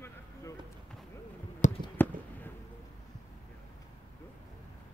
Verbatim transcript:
So.